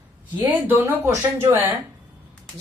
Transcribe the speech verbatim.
ये दोनों क्वेश्चन जो हैं